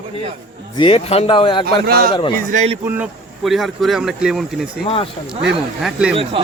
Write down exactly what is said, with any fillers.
যে ঠান্ডা একবার ইসরায়েলি পণ্য পরিহার করে আমরা ক্লেমন কিনেছি। লেমন, হ্যাঁ ক্লেমন।